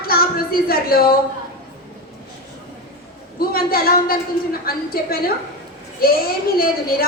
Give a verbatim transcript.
Procedure లో భూమి అంతా ఎలా ఉందనుకుంటున్నా అని చెప్పాను, ఏమీ లేదు.